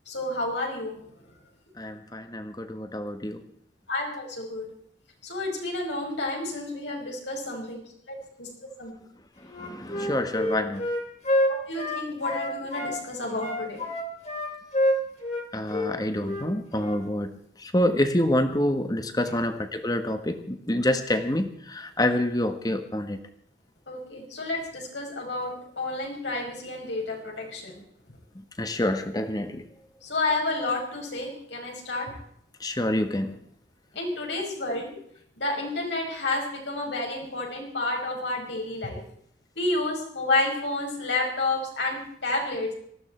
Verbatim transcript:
So, how are you? I am fine. I'm good. What about you? I'm also good. So, it's been a long time since we have discussed something. So, let's discuss something. Sure, sure. Why not? What do you think? What are we going to discuss about today? Uh, I don't know. Uh, what? So, if you want to discuss on a particular topic, just tell me. I will be okay on it. Okay, so let's discuss about online privacy and data protection. Uh, sure, sure. Definitely. So, I have a lot to say. Can I start? Sure, you can. In today's world, the internet has become a very important part of our daily life. We use mobile phones, laptops, and tablets